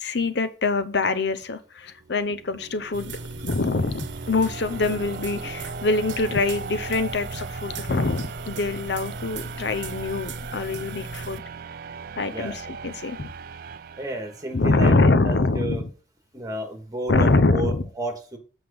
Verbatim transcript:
see that uh, barriers uh, when it comes to food. Most of them will be willing to try different types of food. They love to try new or unique food Yeah, items, you can say. yeah. Simply that it has to uh, bowl of hot hot soup.